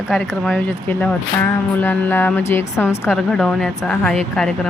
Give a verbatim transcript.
कार्यक्रम आयोजित केला होता मुलांना, म्हणजे एक संस्कार घडवण्याचा हा एक कार्यक्रम